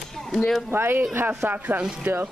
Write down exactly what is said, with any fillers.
They probably have socks on still.